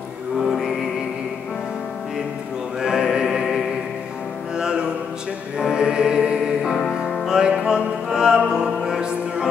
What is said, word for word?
Dentro me la luce che hai cantato per strada.